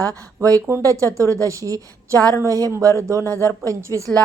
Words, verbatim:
वैकुंठ चतुर्दशी चार नोव्हेंबर दोन हजार पंचवीसला